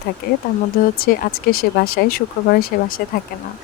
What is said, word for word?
থাকে, তার মধ্যে হচ্ছে আজকে সে বাসায়, শুক্রবারে সে বাসায় থাকে না।